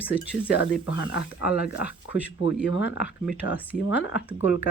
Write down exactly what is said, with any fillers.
سۭتۍ چھُ زیادَے پَہَن اَتھ الگ اَکھ خوشبوٗ یِوان اَکھ مِٹھاس یِوان اَتھ گُلہٕ